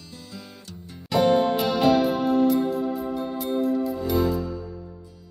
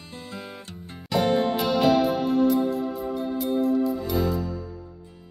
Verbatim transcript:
(no speech)